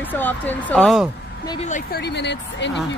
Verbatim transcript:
so often, so oh. like maybe like thirty minutes, and uh. if you